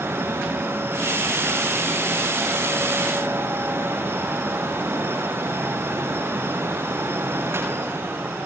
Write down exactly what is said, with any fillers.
(no speech)